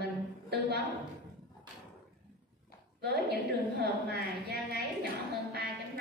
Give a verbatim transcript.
Mình tư vấn với những trường hợp mà da gáy nhỏ hơn ba chấm năm